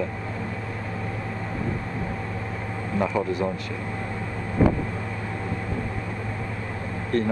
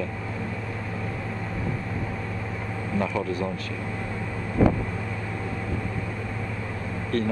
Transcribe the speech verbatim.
na horyzoncie.